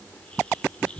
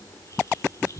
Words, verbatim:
(no speech)